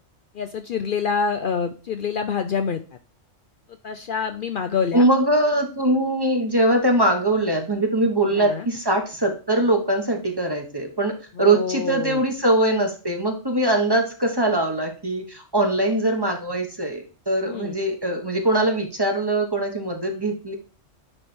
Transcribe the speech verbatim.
हे असं चिरलेला अ, चिरलेल्या भाज्या मिळतात. तर तशा मी मागवल्या. मग अ, तुम्ही जेव्हा त्या मागवल्यात म्हणजे तुम्ही बोललात, हां. की साठ सत्तर लोकांसाठी करायचंय. पण रोजची तर हो. तेवढी सवय नसते. मग तुम्ही अंदाज कसा लावला, की ऑनलाईन जर मागवायचंय तर हं. म्हणजे अ, म्हणजे कोणाला विचारलं, कोणाची मदत घेतली?